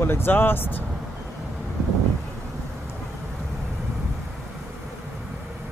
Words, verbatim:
full exhaust.